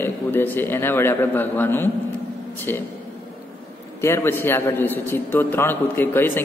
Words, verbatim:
કૂદે છે એના વડે આપણે ભાગવાનું છે. ત્યાર પછી આગળ જોઈશું ચિત્તો ત્રણ કૂદકે કઈ સંખ્યા